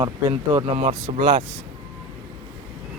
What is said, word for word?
Nomor pintu nomor sebelas.